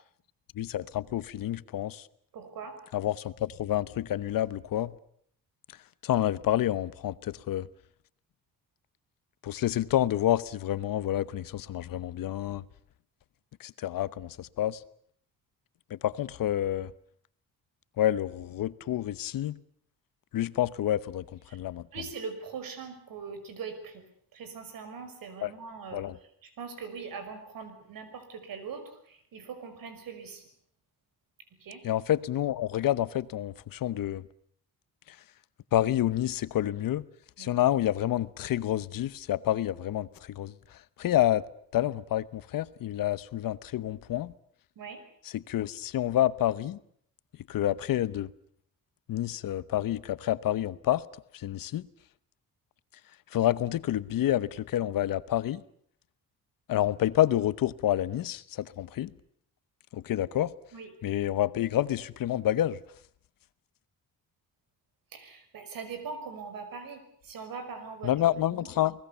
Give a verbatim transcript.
Lui, ça va être un peu au feeling, je pense. Pourquoi? À voir si on peut pas trouver un truc annulable ou quoi. Ça, on en avait parlé, on prend peut-être euh, pour se laisser le temps de voir si vraiment, voilà, la connexion, ça marche vraiment bien, et cetera, comment ça se passe. Mais par contre, euh, ouais, le retour ici, lui, je pense que ouais, il faudrait qu'on le prenne là Lui, maintenant. c'est le prochain qu'on- qui doit être pris. Très sincèrement, c'est Ouais, vraiment. euh, voilà. je pense que oui, avant de prendre n'importe quel autre, il faut qu'on prenne celui-ci. Ok? Et en fait, nous, on regarde en fait en fonction de Paris ou Nice, c'est quoi le mieux. Si on a un où il y a vraiment une très grosse diff, si à Paris, il y a vraiment une très grosse. Après, il y a, tout à l'heure, j'en parlais avec mon frère, il a soulevé un très bon point. Ouais. C'est que si on va à Paris et que après de Nice, euh, Paris, et qu'après à Paris on parte, on vienne ici, il faudra compter que le billet avec lequel on va aller à Paris, alors on paye pas de retour pour aller à Nice, ça t'as compris, ok d'accord, Oui. mais on va payer grave des suppléments de bagages. Bah, ça dépend comment on va à Paris. Si on va à Paris en Même, voiture. en- même en train.